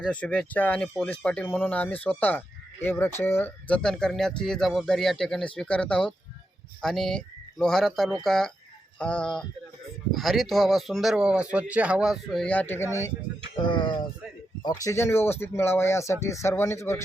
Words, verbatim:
शुभेच्छा आणि पोलीस पाटील म्हणून आम्ही स्वतः हे वृक्ष जतन करण्याची जबाबदारी या ठिकाणी स्वीकारत आहोत आणि लोहारा तालुका हरित व्हावा, सुंदर व्हावा, स्वच्छ हवा या ठिकाणी ऑक्सिजन व्यवस्थित मिळावा यासाठी सर्वांनीच वृक्ष